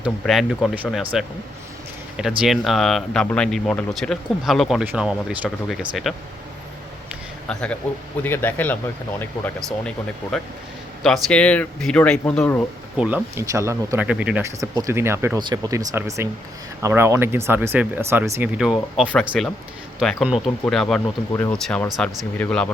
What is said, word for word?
একদম brand new কন্ডিশনে আছে এখন। এটা জেন ডাবল নাইনটিন মডেল হচ্ছে, এটা খুব ভালো কন্ডিশন আমাদের স্টকে ঢুকে গেছে এটা। আচ্ছা ওদিকে দেখাইলাম না, ওইখানে অনেক প্রোডাক্ট আছে, অনেক অনেক প্রোডাক্ট। তো আজকের ভিডিওটা এই পর্যন্ত করলাম। ইনশাল্লাহ নতুন একটা ভিডিও নিয়ে আসতেছে, প্রতিদিনই আপডেট হচ্ছে, প্রতিদিন সার্ভিসিং। আমরা অনেক দিন সার্ভিসে সার্ভিসিংয়ের ভিডিও অফ রাখছিলাম, তো এখন নতুন করে আবার নতুন করে হচ্ছে আমার সার্ভিসিং ভিডিওগুলো আবার